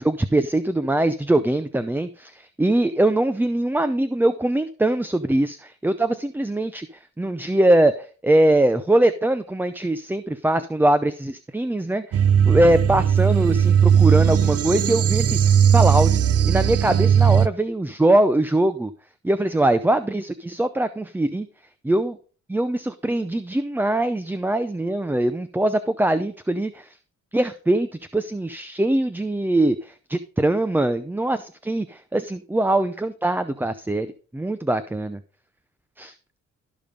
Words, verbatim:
jogo de P C e tudo mais, videogame também. E eu não vi nenhum amigo meu comentando sobre isso. Eu estava simplesmente num dia é, roletando, como a gente sempre faz quando abre esses streamings, né? É, passando, assim, procurando alguma coisa, e eu vi esse Fallout. E na minha cabeça, na hora, veio o, jo o jogo. E eu falei assim, uai, vou abrir isso aqui só para conferir. E eu, e eu me surpreendi demais, demais mesmo. Véio. Um pós-apocalíptico ali, perfeito, tipo assim, cheio de... de trama. Nossa, fiquei, assim, uau, encantado com a série. Muito bacana.